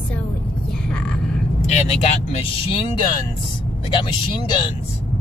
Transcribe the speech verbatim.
So, yeah. And they got machine guns. They got machine guns.